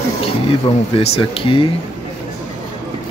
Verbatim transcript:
Aqui, vamos ver esse aqui.